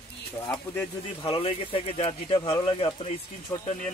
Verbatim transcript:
তো আপুদের যদি ভালো লেগে থাকে, যার যেটা ভালো লাগে আপনারা স্ক্রিনশটটা নিয়ে